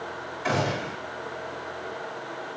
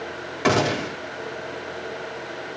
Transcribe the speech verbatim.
(no speech)